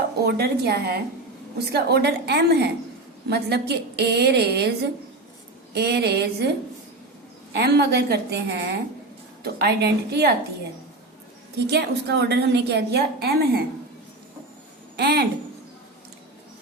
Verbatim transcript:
Order क्या है, उसका ऑर्डर एम है, मतलब कि ए रेज ए रेज एम अगर करते हैं तो आइडेंटिटी आती है, ठीक है। उसका ऑर्डर हमने क्या दिया, एम है। एंड